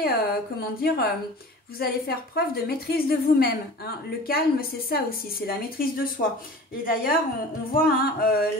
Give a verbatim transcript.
euh, comment dire, euh, vous allez faire preuve de maîtrise de vous-même. Hein. Le calme, c'est ça aussi, c'est la maîtrise de soi. Et d'ailleurs, on, on voit hein, euh,